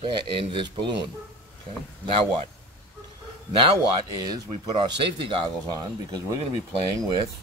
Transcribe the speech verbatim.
in this balloon. Okay. Now what? Now what is we put our safety goggles on because we're going to be playing with